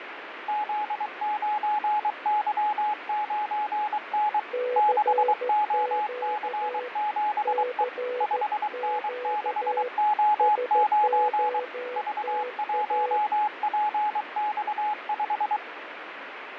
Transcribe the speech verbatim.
(no speech)